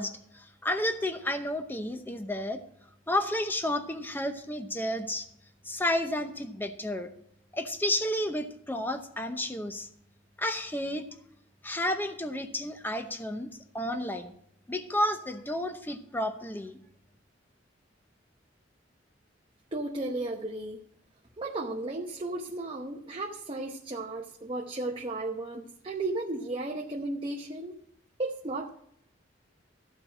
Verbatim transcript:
Another thing I notice is that offline shopping helps me judge size and fit better, especially with clothes and shoes. I hate having to return items online because they don't fit properly. Totally agree. But online stores now have size charts, watch your try once, and even A I recommendation. It's not